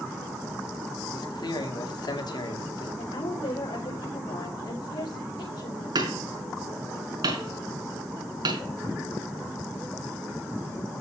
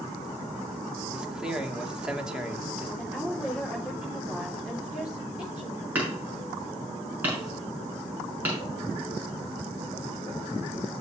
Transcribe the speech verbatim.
Clearing with cemetery. An hour later, other men arrived, and the fearsome